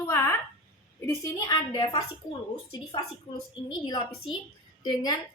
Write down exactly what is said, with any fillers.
Kedua, di sini ada fasciculus. Jadi fasciculus ini dilapisi dengan